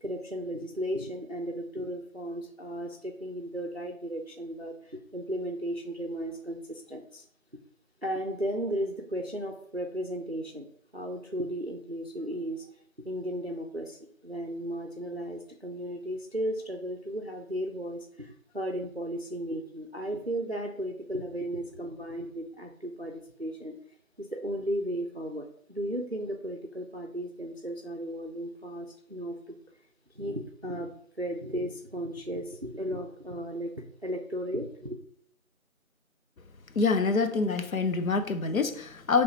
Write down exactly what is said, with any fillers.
Corruption legislation and electoral reforms are stepping in the right direction, but implementation remains consistent. And then there is the question of representation. How truly inclusive is Indian democracy when marginalized communities still struggle to have their voice heard in policy making? I feel that political awareness combined with active participation is the only way forward. Do you think the political parties themselves are evolving fast enough to keep up with this conscious elo- uh, like electorate? Yeah, another thing I find remarkable is how